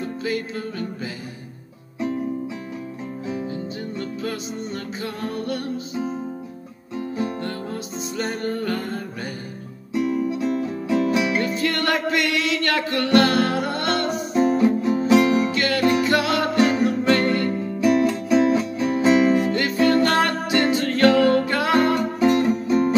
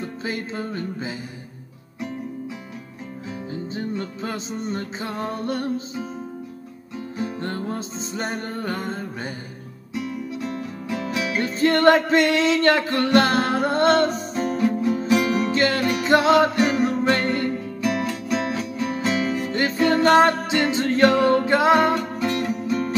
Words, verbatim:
the paper in red, and in the personal columns there was this letter I read. If you like piña coladas and getting caught in the rain, if you're not into yoga,